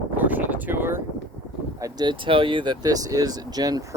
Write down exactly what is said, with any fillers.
portion of the tour. I did tell you that this is Gen